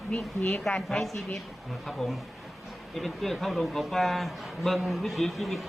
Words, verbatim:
วิถีการใช้ชีวิตครับผมเอเวนเจอร์เข้าดงเขาป่าเบิ่งวิถีชีวิต